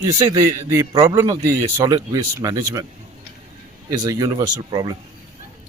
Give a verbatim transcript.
You see, the, the problem of the solid waste management is a universal problem.